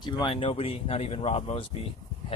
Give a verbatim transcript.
Keep in mind, nobody, not even Rob Mosby,